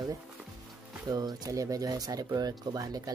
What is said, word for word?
तो चलिए मैं जो है सारे प्रोडक्ट को बाहर निकाल